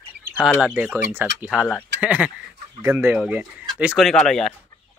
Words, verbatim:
हालात देखो इन सब की, हालात गंदे हो गए। तो इसको निकालो यार।